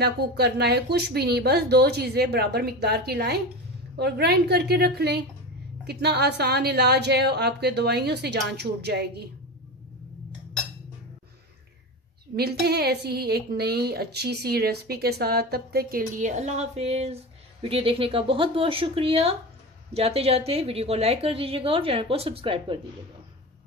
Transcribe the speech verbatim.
ना कुक करना है, कुछ भी नहीं, बस दो चीजें बराबर मिकदार की लाएं और ग्राइंड करके रख लें। कितना आसान इलाज है, आपके दवाइयों से जान छूट जाएगी। मिलते हैं ऐसी ही एक नई अच्छी सी रेसिपी के साथ, तब तक के लिए अल्लाह हाफिज। वीडियो देखने का बहुत बहुत शुक्रिया। जाते जाते वीडियो को लाइक कर दीजिएगा और चैनल को सब्सक्राइब कर दीजिएगा।